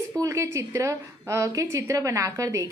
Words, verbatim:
इस फूल के चित्र के चित्र बनाकर देखें।